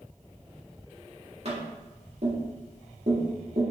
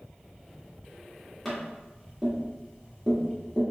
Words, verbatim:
(no speech)